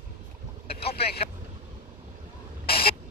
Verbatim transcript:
Kop en